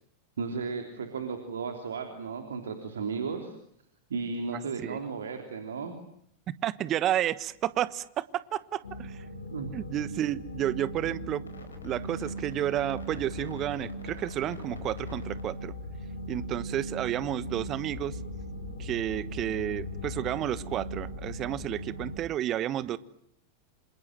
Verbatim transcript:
No sé, fue cuando jugabas SWAT, ¿no? Contra tus amigos y no te dejaban Así. moverte, ¿no? Yo era de esos. Yo sí, yo, yo por ejemplo, la cosa es que yo era, pues yo sí jugaba, en el- creo que solo eran como cuatro contra cuatro. Y entonces habíamos dos amigos que, que pues jugábamos los cuatro, hacíamos el equipo entero y habíamos dos